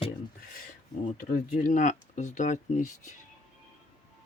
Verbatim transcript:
один. От, роздільна здатність